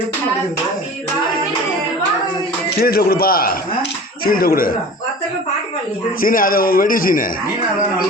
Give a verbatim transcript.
சீனிட்ட கொடுப்பா, சீனிட்ட கொடு, சீனி அதை வெடி சீனி.